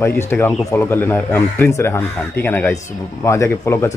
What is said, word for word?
भाई इंस्टाग्राम को फॉलो कर लेना प्रिंस रेहान खान, ठीक है ना गाइस, वहाँ जाके फॉलो कर